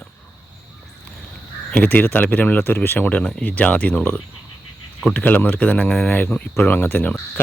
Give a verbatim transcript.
എനിക്ക് തീരെ താല്പര്യമില്ലാത്തൊരു വിഷയം കൂടിയാണ് ഈ ജാതി എന്നുള്ളത്. കുട്ടിക്കാലം മുതൽക്ക് തന്നെ അങ്ങനെയായിരുന്നു, ഇപ്പോഴും അങ്ങനെ തന്നെയാണ്.